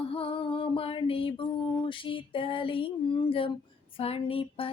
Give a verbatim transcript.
महामणिभूषितलिङ्गं फणिपद्मनाभं